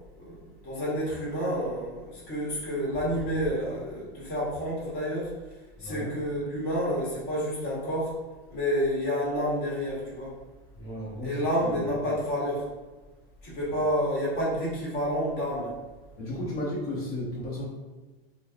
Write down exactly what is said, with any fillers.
dans un être humain, ce que, ce que l'animé te fait apprendre d'ailleurs, c'est ouais. que l'humain, c'est pas juste un corps, mais il y a un âme derrière, tu vois. Ouais, et l'âme, elle n'a pas de valeur. Tu peux pas, il n'y a pas d'équivalent d'âme. Et du coup, tu m'as dit que c'est ton personnage